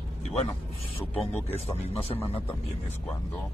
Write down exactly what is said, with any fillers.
Y bueno, pues, supongo que esta misma semana también es cuando